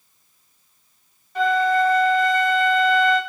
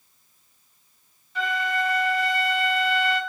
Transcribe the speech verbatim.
(no speech)